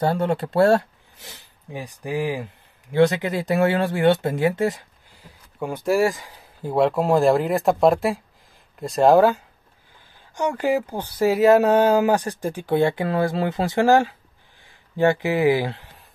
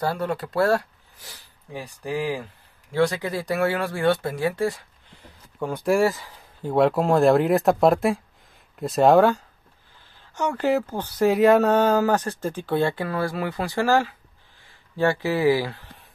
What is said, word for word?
ajustando lo que pueda. Este, yo sé que tengo ahí unos videos pendientes con ustedes, igual como de abrir esta parte, que se abra, aunque pues sería nada más estético, ya que no es muy funcional, ya que